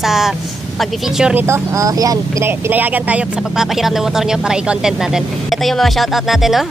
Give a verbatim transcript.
sa pag-feature nito. Uh, yan, pinayagan tayo sa pagpapahiram ng motor nyo para i-content natin. Ito yung mga shoutout natin, no?